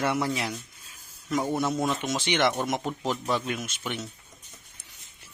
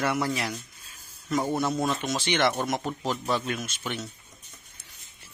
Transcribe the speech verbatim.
Raman yan, mauna muna itong masira or mapudpod bago yung spring.